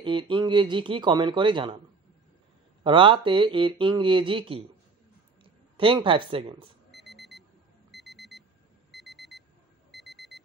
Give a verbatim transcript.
এর ইংরেজি কি কমেন্ট করে জানান। রাতে এর ইংরেজি কি? Think five seconds.